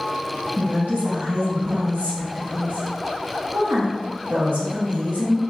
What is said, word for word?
You look as high and close. Come on, those are amazing.